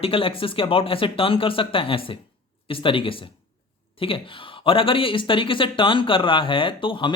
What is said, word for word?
Vertical axis के about ऐसे turn कर सकता है, ऐसे इस तरीके से, ठीक है। और अगर ये इस तरीके से टर्न कर रहा है तो हमें